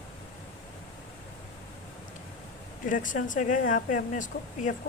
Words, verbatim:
deduction से गए, यहाँ पे हमने इसको पी एफ को